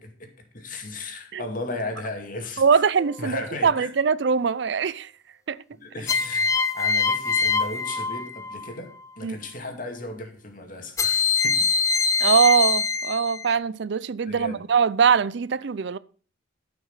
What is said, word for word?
الله لا يعيدها ايام. واضح ان السندوتشات عملت لنا تروما يعني. عملت لي سندوتش بيض قبل كده ما كانش في حد عايز يقعد جنبي في المدرسه. اه اه فعلا سندوتش البيض ده لما بجد. بيقعد بقى لما تيجي تاكله بيبقى